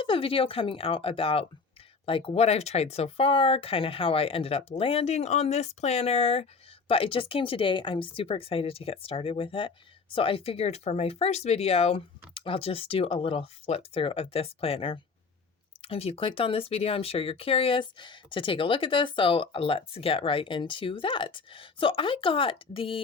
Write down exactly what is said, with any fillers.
have a video coming out about like what I've tried so far, kind of how I ended up landing on this planner, but it just came today. I'm super excited to get started with it. So I figured for my first video, I'll just do a little flip through of this planner. If you clicked on this video, I'm sure you're curious to take a look at this. So let's get right into that. So I got the